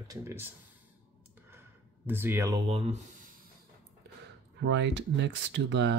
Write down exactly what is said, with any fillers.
this this yellow one right next to that.